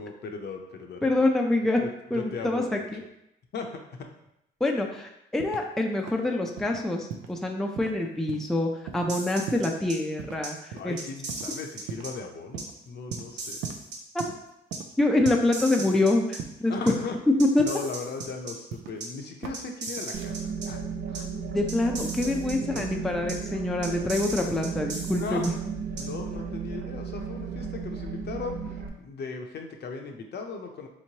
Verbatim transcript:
Oh, perdón, perdón. Perdón, amiga, pero Yo te amo estabas aquí. mucho. Bueno, era el mejor de los casos. O sea, no fue en el piso, abonaste la tierra. Ay, sí, es- ¿sabes si sirva de abono? No, no sé. Yo en la planta se murió. Después, No, la verdad ya no supe. Ni siquiera sé quién era la casa. de plano, qué vergüenza, ni para señora, le traigo otra planta, discúlpeme. No, no, no tenía idea. O sea, fue una fiesta que nos invitaron de gente que habían invitado. No con-